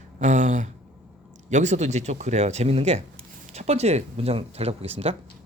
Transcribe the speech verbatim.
어, 여기서도 이제 좀 그래요. 재밌는 게 첫 번째 문장 잘 보겠습니다.